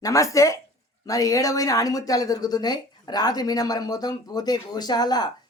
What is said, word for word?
నమస్తే. మరి ఏడవైన ఆణిముత్యాలు దొరుకుతున్నాయి. రాత్రి మీనమ్మరం పోతాం. పోతే గోశాల